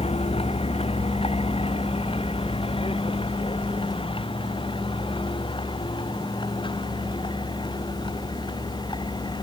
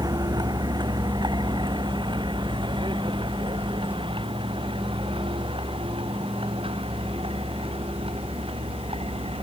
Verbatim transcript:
(no speech)